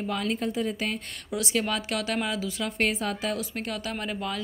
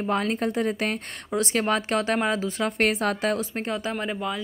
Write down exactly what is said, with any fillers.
बाल निकलते रहते हैं। और उसके बाद क्या होता है, हमारा दूसरा फेज़ आता है, उसमें क्या होता है, हमारे बाल